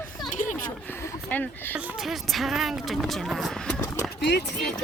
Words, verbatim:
En ter terang de cena.